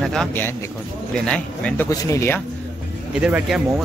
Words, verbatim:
था। देखो लेना है, मैंने तो कुछ नहीं लिया। इधर बैठ के मोमो